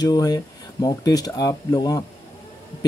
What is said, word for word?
जो है mock test आप लोग